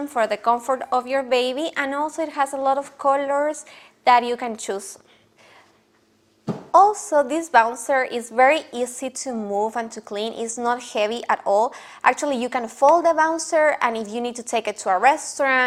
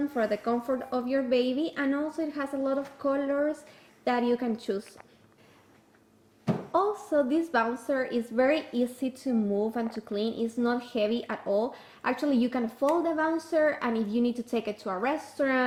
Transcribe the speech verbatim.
for the comfort of your baby, and also it has a lot of colors that you can choose. Also, this bouncer is very easy to move and to clean. It's not heavy at all. Actually, you can fold the bouncer, and if you need to take it to a restaurant